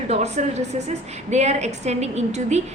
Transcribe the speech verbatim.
dorsal recesses, they are extending into the